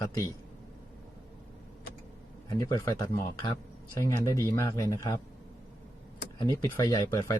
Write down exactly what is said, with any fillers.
กติอันนี้เปิดไฟตัดหมอกครับใช้งานได้ดีมากเลยนะครับอันนี้ปิดไฟใหญ่เปิดไฟ